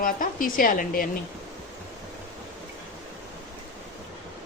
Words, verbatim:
తర్వాత తీసేయాలండి అన్నీ.